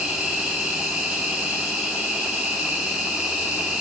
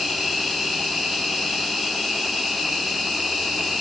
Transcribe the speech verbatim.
(no speech)